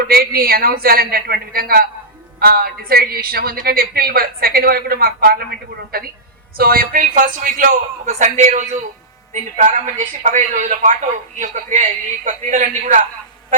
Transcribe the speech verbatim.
Date ని announce చేయాలనేటువంటి విధంగా డిసైడ్ చేసినాము. ఎందుకంటే ఏప్రిల్ సెకండ్ వరకు కూడా మాకు పార్లమెంట్ కూడా ఉంటుంది. సో ఏప్రిల్ ఫస్ట్ వీక్ లో ఒక సండే రోజు దీన్ని ప్రారంభం చేసి పదహైదు రోజుల పాటు ఈ యొక్క క్రీడ ఈ యొక్క క్రీడలన్నీ కూడా